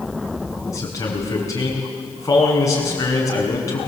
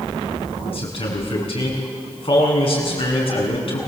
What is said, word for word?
On September fifteenth, following this experience, I went to